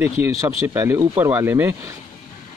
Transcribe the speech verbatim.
देखिए सबसे पहले ऊपर वाले में